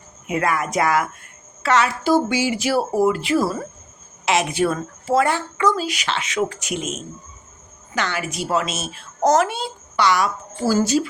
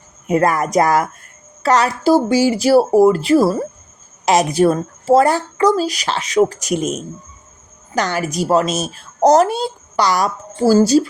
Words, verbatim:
রাজা কার্তবীর্য অর্জুন একজন পরাক্রমী শাসক ছিলেন। তাঁর জীবনে অনেক পাপ পুঞ্জীভূত